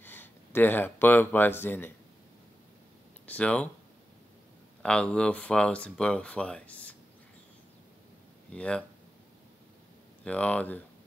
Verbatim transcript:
that have butterflies in it. So, I love flowers and butterflies. Yep. They all do.